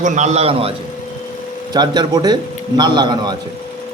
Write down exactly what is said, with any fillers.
নাল লাগানো আছে, চার্জার বোর্ডে নাল লাগানো আছে।